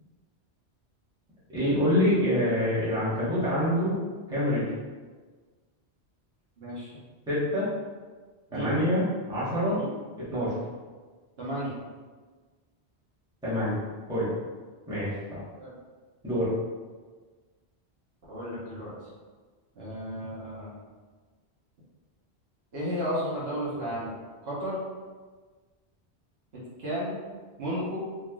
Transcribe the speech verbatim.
بيقول لي آه، العنكبوت عنده كام رجل؟ ماشي. ستة، مم. تمانية، عشرة، مم. اتناشر. تمانية. تمانية. فل. ماشي صح. دورك. هقول لك دلوقتي. آه... ايه هي اصغر دولة في العالم؟ قطر، فاتيكان، موناكو،